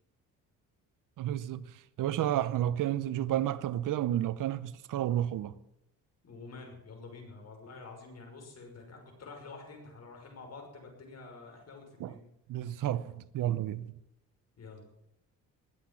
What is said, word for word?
بالظبط. يا باشا احنا لو كده ننزل نشوف بقى المكتب وكده، ولو كان نحجز تذكرة ونروح والله. وماله، يلا بينا والله العظيم. يعني بص، ده كان كنت رايح لوحدي، انت احنا لو رايحين مع بعض تبقى الدنيا حلوت في اتنين. بالظبط، يلا بينا. يلا.